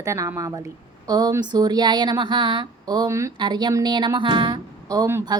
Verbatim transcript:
నామావళి. ఓం సూర్యాయ నమః, ఓం అర్యమ్నే నమః, ఓం భగ